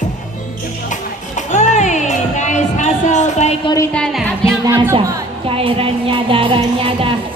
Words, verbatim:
Oy, nice hustle by Coritana. Pinasa kay Ranyada, Ranyada.